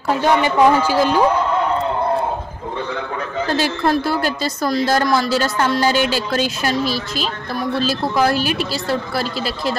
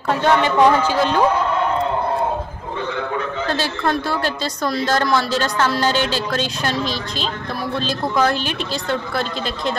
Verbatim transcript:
देखो आम पहुँची गलु तो देखु केते सुंदर मंदिर सामने रे डेकोरेशन होती तो मु गुल्ली को कहली टिके शूट करके देखे